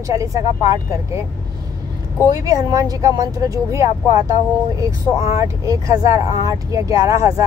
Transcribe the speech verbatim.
चालीसा का पाठ करके कोई भी हनुमान जी का मंत्र जो भी आपको आता हो, एक सौ आठ, एक हज़ार आठ या ग्यारह हज़ार